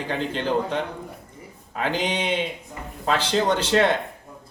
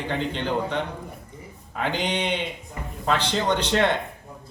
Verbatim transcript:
ठिकाणी केलं होतं आणि पाचशे वर्ष